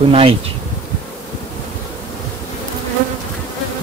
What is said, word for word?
până aici.